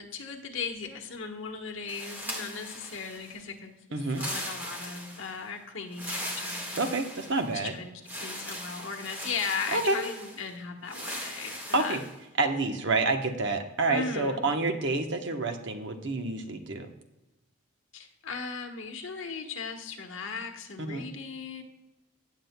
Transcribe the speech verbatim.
Two of the days, yes, and on one of the days, not necessarily, because it consists of Mm-hmm. like a lot of uh, cleaning. I try Okay, that's not just try bad. to keep things so well organized. Yeah, I try Okay. and have that one day. Okay. Um, At least, right? I get that. All right. So mhm. on your days that you're resting, what do you usually do? Um, usually just relax and Mm-hmm. reading.